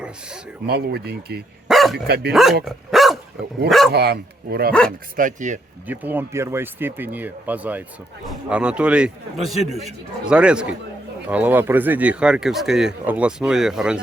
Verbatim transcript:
молоденький, кобелек, ураган, ураган. Кстати, диплом первой степени по Зайцу. Анатолій Васильович Зарецький, голова президії Харківської обласної організації.